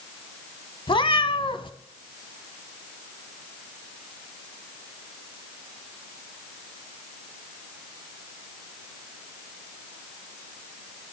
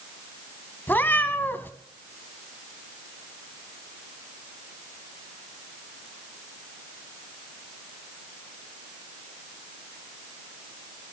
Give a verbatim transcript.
(no speech)